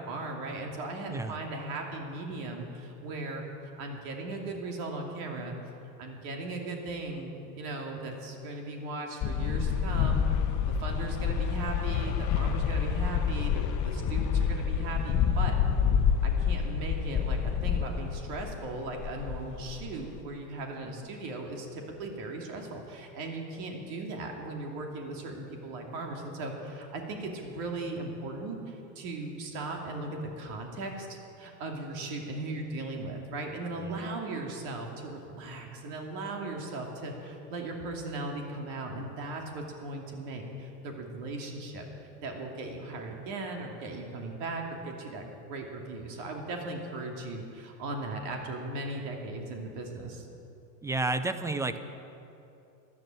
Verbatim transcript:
arm, right? And so I had to Yeah. find a happy medium where I'm getting a good result on camera, I'm getting a good thing, you know, that's going to be watched for years to come. The funder's going to be happy, the farmer's going to be happy, the, the students are going to be happy, but I can't make it like a thing about being stressful, like a normal shoot where you have it in a studio is typically very stressful. And you can't do that when you're working with certain people like farmers. And so I think it's really important to stop and look at the context of your shoot and who you're dealing with, right? And then allow yourself to relax and allow yourself to let your personality come out. And that's what's going to make the relationship that will get you hired again or get you coming back or get you that great review. So I would definitely encourage you on that after many decades in the business. Yeah, I definitely like